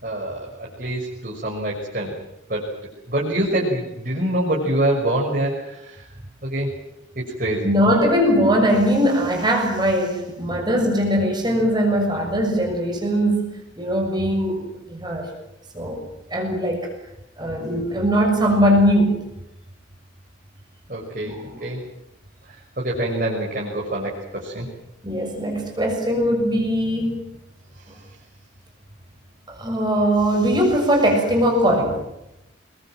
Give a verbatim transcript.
uh, at least to some extent. But but you said you didn't know, but you were born there. Okay, it's crazy. Not even born. I mean, I have my mother's generations and my father's generations, you know, being here. So I'm like, uh, I'm not someone new. Okay, okay, okay. Fine. Then we can go for next question. Yes, next question would be, uh, do you prefer texting or calling?